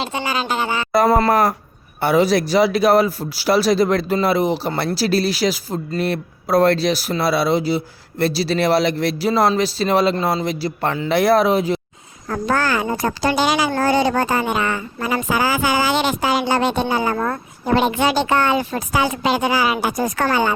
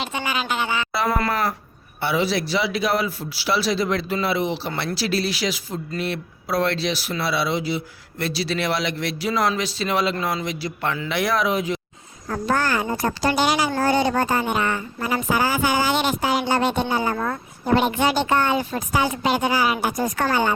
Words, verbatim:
మామ ఆ రోజు ఎగ్జాక్ట్గా వాళ్ళు ఫుడ్ స్టాల్స్ అయితే పెడుతున్నారు. ఒక మంచి డిలీషియస్ ఫుడ్ని ప్రొవైడ్ చేస్తున్నారు. ఆ రోజు వెజ్ తినే వాళ్ళకి వెజ్, నాన్ వెజ్ తినే వాళ్ళకి నాన్ వెజ్. పండగ ఆ రోజు. అబ్బా నువ్వు చెప్తుంటేనే నాకు నోరు ఊరిపోతుందిరా. మనం సరదా సరదాగా రెస్టారెంట్లో పోయి తిన్నాము. ఇప్పుడు ఎగ్జాక్ట్గా వాళ్ళు ఫుడ్ స్టాల్స్ పెడుతున్నారంట, చూసుకోమల్లా.